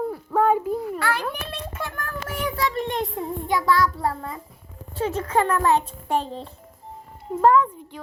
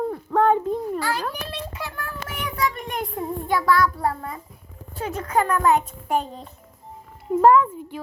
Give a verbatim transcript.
var bilmiyorum. Annemin kanalına yazabilirsiniz ya da ablamın. Çocuk kanalı açık değil. Bazı video